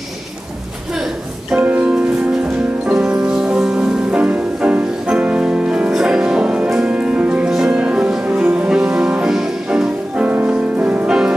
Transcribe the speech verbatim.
(no speech)